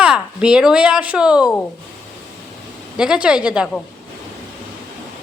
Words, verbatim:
বের হয়ে আসো। দেখেছো, এই যে দেখো